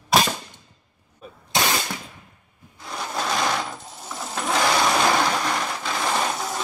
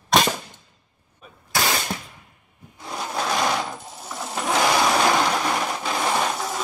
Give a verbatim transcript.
(no speech)